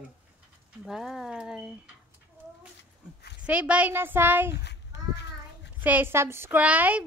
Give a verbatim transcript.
Bye. Say bye na, Sai. Bye. Say subscribe.